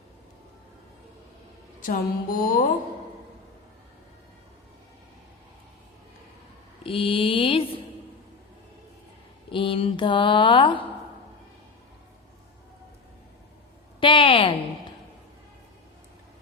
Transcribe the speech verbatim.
Jumbo is in the tent.